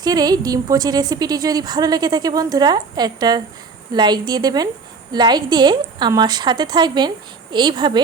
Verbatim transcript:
আজকের এই ডিম পোচি রেসিপিটি যদি ভালো লেগে থাকে বন্ধুরা একটা লাইক দিয়ে দেবেন। লাইক দিয়ে আমার সাথে থাকবেন। এইভাবে